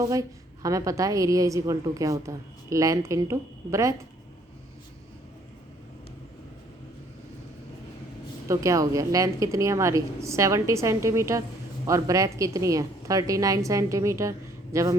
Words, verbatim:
हो गई। हमें पता है एरिया इज इक्वल टू क्या होता है, लेंथ इनटू ब्रेथ। तो क्या हो गया, लेंथ कितनी है हमारी सेवेंटी सेंटीमीटर और ब्रेथ कितनी है थर्टी नाइन सेंटीमीटर। जब हम